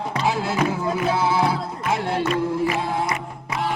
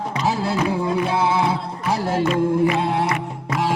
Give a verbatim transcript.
Hallelujah, hallelujah.